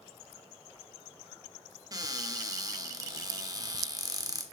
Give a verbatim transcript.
(no speech)